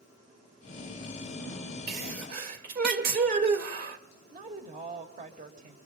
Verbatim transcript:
My Colonel! Not at all, cried D'Artagnan.